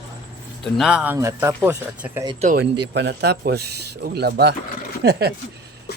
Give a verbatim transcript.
Ito na ang natapos at saka ito hindi pa natapos. Ug laba.